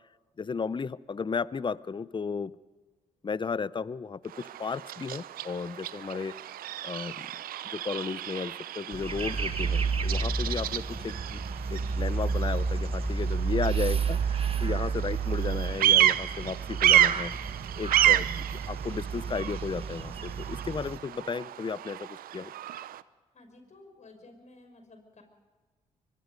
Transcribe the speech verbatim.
जैसे नॉर्मली ह अगर मैं अपनी बात करूँ तो मैं जहाँ रहता हूँ वहाँ पे कुछ पार्क्स भी हैं और जैसे हमारे अ, जो कॉलोनीज़ में या सेक्टर्स में जो रोड्स होते हैं, तो वहाँ पे भी आपने कुछ एक एक लैंडमार्क बनाया होता है कि हाँ ठीक है, जब ये आ जाएगा तो यहाँ से राइट मुड़ जाना है या यहाँ से वापसी हो जाना है। एक अ, आपको डिस्टेंस का आइडिया हो जाता है वहाँ से। तो इसके बारे में कुछ बताएँ, कभी आपने ऐसा कुछ किया हो? हाँ जी, तो अ, जब मैं मतलब